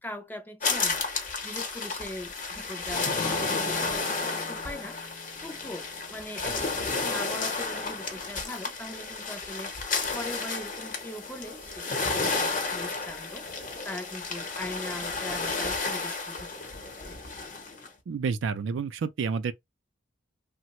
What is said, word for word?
কাউকে আপনি কি জিজ্ঞেস করে সে বিপদ দেওয়ার উপায় না। তবুও মানে না বলা থেকে যদি করতে ভালো, তাহলে কিন্তু আসলে পরের বার এরকম কেউ হলে টানবো, তারা কিন্তু আইনের আওতায় আনা তারা বেশ দারুণ এবং সত্যি আমাদের